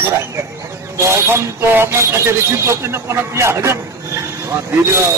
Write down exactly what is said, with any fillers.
তো এখন তো আপনার কাছে রিসিভ করতে না কোনো দেওয়া হবে না দিয়ে দেওয়া